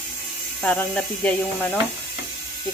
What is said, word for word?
Parang napiga yung manok.